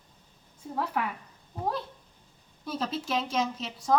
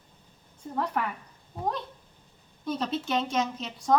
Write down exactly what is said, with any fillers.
ซื้อมาฝากอุ้ยนี่กับพริกแกงแกงเผ็ดซอส